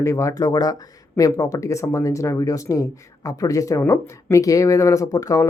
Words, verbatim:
అండి వాటిలో కూడా మేము ప్రాపర్టీకి సంబంధించిన వీడియోస్ని అప్లోడ్ చేస్తూనే ఉన్నాం. మీకు ఏ విధమైన సపోర్ట్ కావాలో